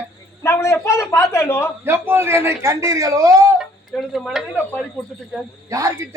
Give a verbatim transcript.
நான் உங்களை எப்போது பார்த்தேனோ எப்போது என்னை கண்டீர்களோ எனது மனதில் பறி கொடுத்துட்டு யார்கிட்ட